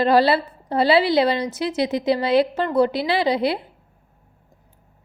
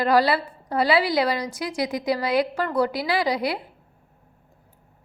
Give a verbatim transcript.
હલાવ હલાવી લેવાનું છે જેથી તેમાં એક પણ ગોટી ના રહે।